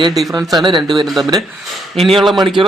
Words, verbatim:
Difference ആണ് രണ്ടുപേരും തമ്മിൽ. ഇനിയുള്ള മണിക്കൂർ